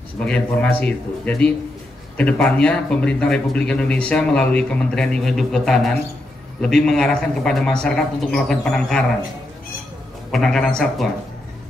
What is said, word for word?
Sebagai informasi itu. Jadi kedepannya pemerintah Republik Indonesia melalui Kementerian Lingkungan Hidup Kehutanan lebih mengarahkan kepada masyarakat untuk melakukan penangkaran, penangkaran satwa.